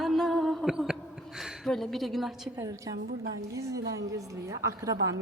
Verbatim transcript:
Böyle biri günah çıkarırken buradan gizliden gizliye akrabam